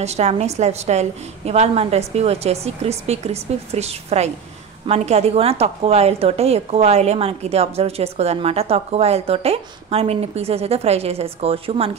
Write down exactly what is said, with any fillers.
స్టామ్నీస్ life style. ఇవాళ మన recipe వచ్చేసి క్రిస్పీ క్రిస్పీ ఫిష్ ఫ్రై. మనకి అది కూడా తక్కువ ఆయిల్ తోటే, ఎక్కువ ఆయిలే మనకి ఇది అబ్జర్వ్ చేసుకోదన్నమాట. తక్కువ ఆయిల్ తోటే మనం ఇన్ని పీసెస్ అయితే ఫ్రై చేసేసుకోవచ్చు. మనకి